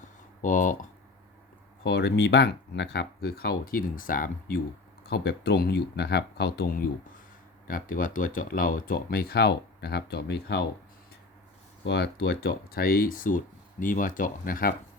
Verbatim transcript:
พอพอมีบ้างนะครับคือเข้าที่หนึ่งสามอยู่เข้าแบบตรงอยู่นะครับเข้าตรงอยู่นะครับแต่ว่าตัวเจาะเราเจาะไม่เข้านะครับเจาะไม่เข้าเพราะว่าตัวเจาะใช้สูตรนี้มาเจาะนะครับ